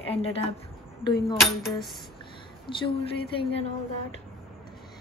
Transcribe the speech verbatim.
ended up doing all this jewelry thing and all that.